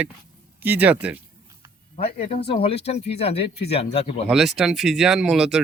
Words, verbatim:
কি জাতের ভাই? এটা হচ্ছে হলিস্টাইন ফ্রিজিয়ান, রেড ফ্রিজিয়ান যাকে বলে। হলিস্টাইন ফ্রিজিয়ান মূলত